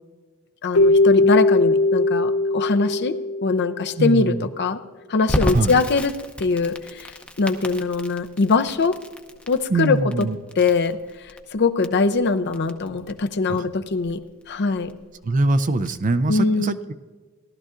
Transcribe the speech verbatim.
あの、ひとり誰かになんかお話をなんかしてみるとうん。か、話を打ちはい。明けるっていう、なんて言うんだろうな、居場所をうんう作ることっん。て、すごく大事なんだなと思って、立ち直あ。る時に。はい。それはそうですね。ま、さっきさっき